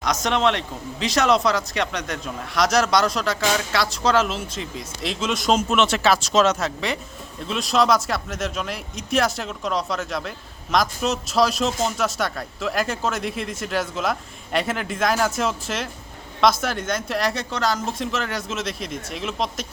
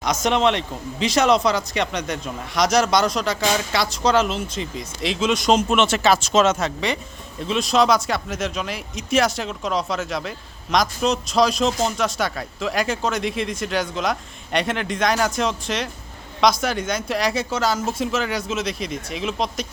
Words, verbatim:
আসসালামু আলাইকুম, বিশাল অফার আজকে আপনাদের জন্য। হাজার বারোশো টাকার কাজ করা লোন থ্রি পিস, এইগুলো সম্পূর্ণ হচ্ছে কাজ করা থাকবে। এগুলো সব আজকে আপনাদের জন্য ইতিহাস রেকর্ড করা অফারে যাবে মাত্র ছয়শো পঞ্চাশ টাকায়। তো এক এক করে দেখিয়ে দিচ্ছি ড্রেসগুলা। এখানে ডিজাইন আছে হচ্ছে পাঁচটা ডিজাইন, তো এক এক করে আনবক্সিং করে ড্রেসগুলো দেখিয়ে দিচ্ছি। এগুলো প্রত্যেকটা